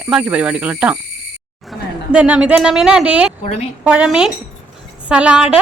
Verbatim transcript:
ബാക്കി പരിപാടികൾ കേട്ടോ. ഇതെന്നാ ഇതെന്നാ മീൻ ആൻറ്റി? പുഴമീൻ. പുഴമീൻ, സലാഡ്,